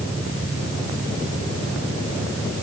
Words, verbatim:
(no speech)